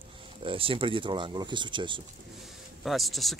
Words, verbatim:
eh, sempre dietro l'angolo. Che è successo? Ah, è successo